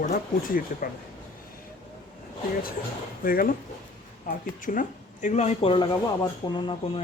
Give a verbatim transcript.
ওরা পচে যেতে পারে। ঠিক আছে, হয়ে গেল, আর কিচ্ছু না। এগুলো আমি পরে লাগাবো, আবার কোনো না কোনো